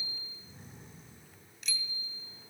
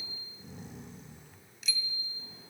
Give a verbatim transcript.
(no speech)